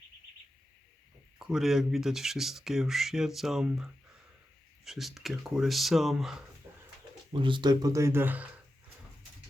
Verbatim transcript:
Kury, jak widać, wszystkie już jedzą. Wszystkie kury są. Może tutaj podejdę